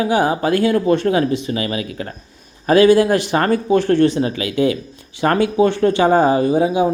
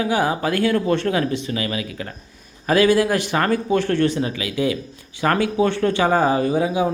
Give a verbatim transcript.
విధంగా పదిహేను పోస్టులు కనిపిస్తున్నాయి మనకి ఇక్కడ. అదేవిధంగా శ్రామిక్ పోస్టులు చూసినట్లయితే శ్రామిక్ పోస్టులు చాలా వివరంగా